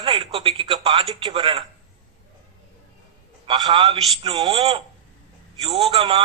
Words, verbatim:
ಹಿಡ್ಕೋಬೇಕೀಗ. ಪಾದಕ್ಕೆ ಬರೋಣ. ಮಹಾವಿಷ್ಣು ಯೋಗ